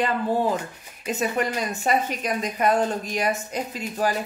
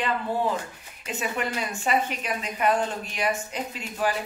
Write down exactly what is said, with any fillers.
amor. Ese fue el mensaje que han dejado los guías espirituales